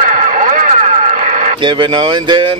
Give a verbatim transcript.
Que Benavente